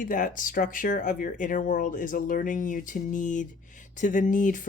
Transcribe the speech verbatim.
that structure of your inner world is alerting you to need to the need for